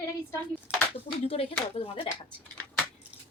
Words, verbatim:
এটা কি স্টান তো পুরো জুতো রেখে তারপর তোমাদের দেখাচ্ছি।